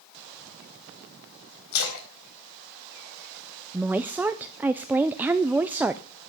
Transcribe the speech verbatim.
Moist art? I explained, and voice art.